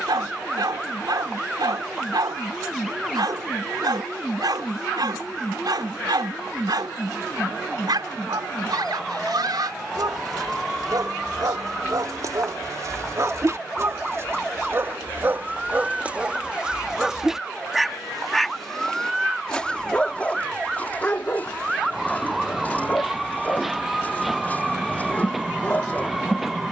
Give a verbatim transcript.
(no speech)